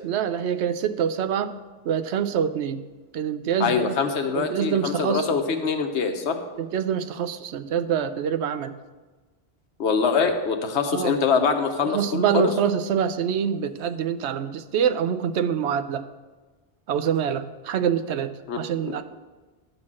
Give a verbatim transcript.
لا لا هي كانت ستة وسبعة بقت خمسة واثنين. الامتياز ايوه خمسه دلوقتي، خمسه دراسه وفي اثنين امتياز صح؟ الامتياز ده مش تخصص، الامتياز ده تدريب عمل والله. والتخصص امتى بقى؟ بعد ما تخلص بعد ما تخلص السبع سنين بتقدم انت على ماجستير او ممكن تعمل معادله او زماله، حاجه من الثلاثه عشان